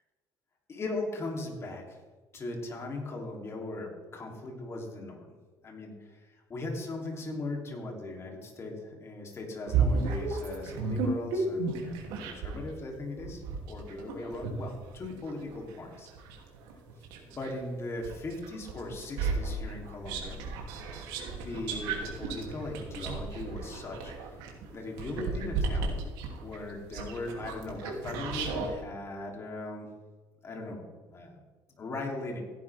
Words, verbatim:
It all comes back to a time in Colombia where conflict was the norm. I mean, we had something similar to what the United States uh, States has nowadays as liberals and conservatives, I think it is, or the other way around. Well, two political parties. But in the fifties or sixties here in Colombia, the political ideology was such that if you lived in a town where there were, I don't know, a family that had, um, I don't know, uh, right leaning.